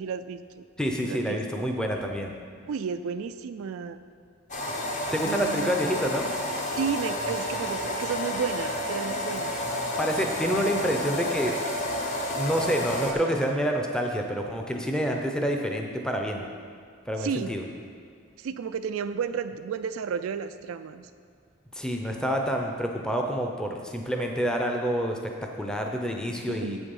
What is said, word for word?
¿Sí la has visto? Sí, sí, sí, la he visto. Muy buena también. Uy, es buenísima. ¿Te gustan las películas viejitas, no? Sí, me, es que me gusta, que son muy buenas, eran muy buenas. Parece, tiene uno la impresión de que, no sé, no, no creo que sea mera nostalgia, pero como que el cine de antes era diferente para bien, para buen sentido. Sí, sí, como que tenía un buen, re- buen desarrollo de las tramas. Sí, no estaba tan preocupado como por simplemente dar algo espectacular desde el inicio y